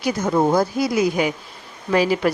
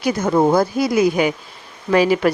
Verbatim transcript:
की धरोहर ही ली है। मैंने